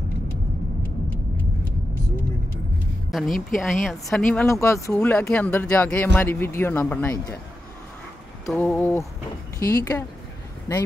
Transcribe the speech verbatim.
सनी पे आए हैं। सनी वालों का असूल है कि अंदर जाके हमारी वीडियो ना बनाई जाए, तो ठीक है।